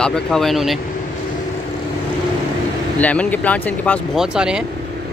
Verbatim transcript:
आप रखा हुआ है इन्होंने। लेमन के प्लांट्स इनके पास बहुत सारे हैं।